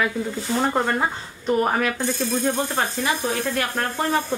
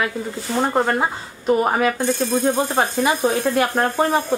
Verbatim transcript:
কিন্তু কিছু মনে করবেন না। তো আমি আপনাদেরকে বুঝিয়ে বলতে পারছি না, তো এটা দিয়ে আপনারা পরিমাপ